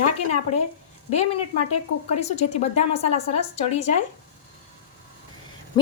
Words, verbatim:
ઢાંકીને આપણે બે મિનિટ માટે કૂક કરીશું, જેથી બધા મસાલા સરસ ચડી જાય।